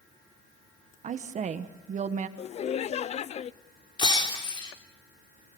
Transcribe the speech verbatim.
I say, the old man.